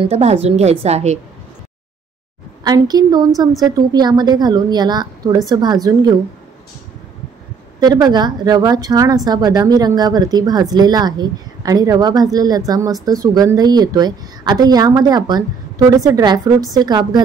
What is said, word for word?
भाजून घ्यायचं आहे। आणखीन दोन चमचे तूप यामध्ये घालून याला थोडंसं भाजून घेऊ। तर बघा रवा छान असा बदामी रंगावरती भाजलेला आहे आणि रवा भाजलेल्याचा मस्त सुगंधही येतोय। आता यामध्ये आपण थोडेसे ड्रायफ्रुट्सचे काप घाल